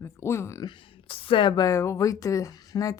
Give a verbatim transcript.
у, в себе, вийти, знаєте,